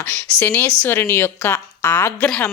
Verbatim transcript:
శనేశ్వరుని యొక్క ఆగ్రహం